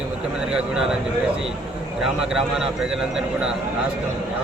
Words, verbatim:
ముఖ్యమంత్రిగా చూడాలని చెప్పేసి గ్రామ గ్రామాన ప్రజలందరూ కూడా రాష్ట్రం